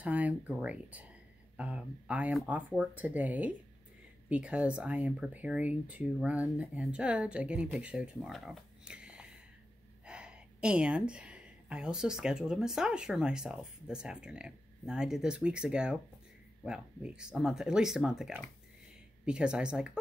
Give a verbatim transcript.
time, great. Um, I am off work today because I am preparing to run and judge a guinea pig show tomorrow. And I also scheduled a massage for myself this afternoon. Now, I did this weeks ago. Well, weeks, a month, at least a month ago. Because I was like,